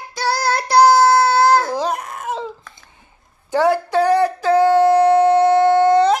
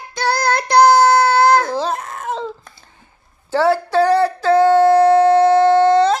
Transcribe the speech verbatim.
Wow.